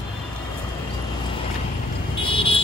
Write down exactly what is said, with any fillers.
(no speech)